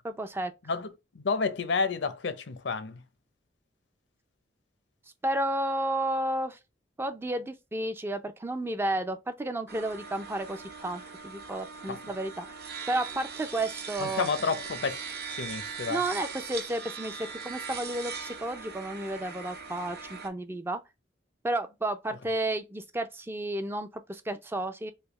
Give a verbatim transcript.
Colpo secco. Da do- dove ti vedi da qui a cinque anni? Spero... Oddio, è difficile perché non mi vedo. A parte che non credevo di campare così tanto, ti dico l'onesta verità. Però a parte questo... Non siamo troppo pessimisti, dai. No, non è questo di essere pessimisti, perché come stavo a livello psicologico non mi vedevo da qua a cinque anni viva. Però, boh, a parte gli scherzi non proprio scherzosi,